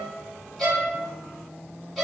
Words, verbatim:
(no speech)